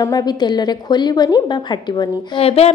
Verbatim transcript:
जमा भी तेल रे खोलिबनी बा फाटिबनी। तो एबे